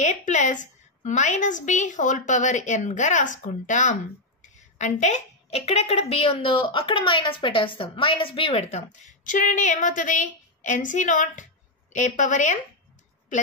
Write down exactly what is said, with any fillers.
ఏ plus minus B whole power ఎన్గా రాసుకుంటాం. అంటే ఎక్కడెక్కడ బి ఉందో అక్కడ మైనస్ పెట్టేస్తాం, మైనస్ బి పెడతాం. చూడండి ఏమవుతుంది, NC not a power N